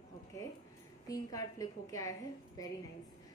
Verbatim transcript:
Okay, तीन card flip होके आया है, वेरी नाइस।